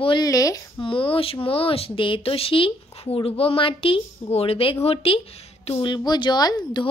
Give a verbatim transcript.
বললে, মোষ মোষ দে তো শিং, খুঁড়বো মাটি, গড়বে ঘটি, তুলবো জল।